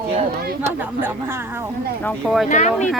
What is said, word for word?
มาดำดำห้าวน้องพลอยจะลงห้า